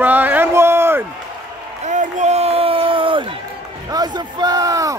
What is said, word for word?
And one! And one! That's a foul!